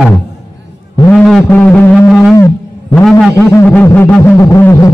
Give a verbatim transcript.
Ini kalau dengan mana mana ini kalau